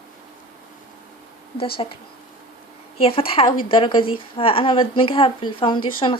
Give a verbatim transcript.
ده شكله. هي فاتحة قوي الدرجة دي، فانا بدمجها بالفاونديشن